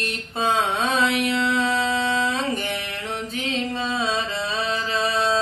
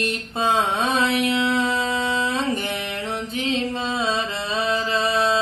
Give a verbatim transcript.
पाया